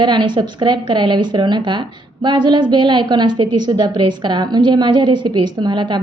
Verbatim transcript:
आणि सबस्क्राईब करायला विसरू नका. बाजूलाच बेल आयकॉन असते ती सुद्धा प्रेस करा म्हणजे माझ्या रेसिपीज तुम्हाला